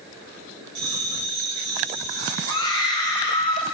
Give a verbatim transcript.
(no speech)